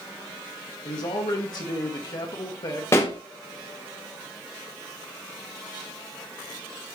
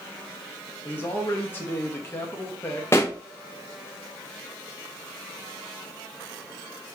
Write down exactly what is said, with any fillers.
It is already today the capital effect